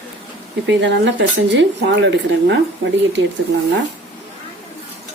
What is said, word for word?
இப்போ இதை நல்லா பிசைஞ்சு பால் எடுக்கிறேங்க, வடிகட்டி எடுத்துக்கலாங்க.